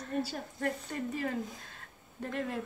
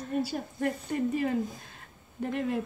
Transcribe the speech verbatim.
Siya accepted yun. Dari